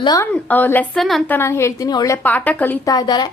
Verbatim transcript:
Learn lesson ಅಂತ ನಾನು ಹೇಳ್ತೀನಿ. ಒಳ್ಳೆ ಪಾಠ ಕಲಿತಾ ಇದ್ದಾರೆ.